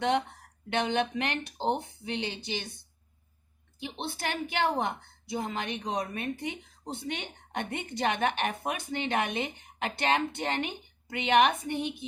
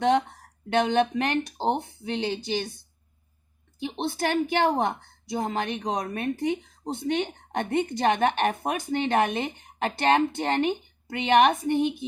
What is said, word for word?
the development of villages, कि उस time क्या हुआ, जो हमारी गवर्नमेंट थी उसने अधिक ज़्यादा एफर्ट्स नहीं डाले, अटेम्प्ट यानी प्रयास नहीं किए